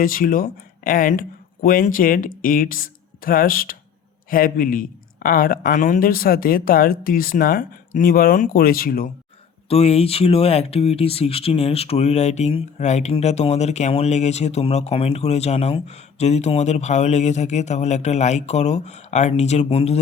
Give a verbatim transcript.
হয়েছিল and কোয়েঞ্চেড it's thirst happily, আর আনন্দের সাথে তার তৃষ্ণা নিবারণ করেছিল। তো এই ছিল অ্যাক্টিভিটি সিক্সটিনের স্টোরি রাইটিং। রাইটিংটা তোমাদের কেমন লেগেছে তোমরা কমেন্ট করে জানাও। যদি তোমাদের ভালো লেগে থাকে তাহলে একটা লাইক করো আর নিজের বন্ধুদের